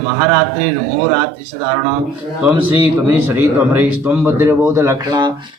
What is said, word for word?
महारात्रि नमो रात्रि साधारण तम श्री तमे श्री तम ह्रीश तम भद्रबोध लक्षण